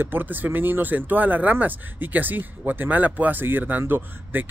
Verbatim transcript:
deportes femeninos en todas las ramas y que así Guatemala pueda seguir dando de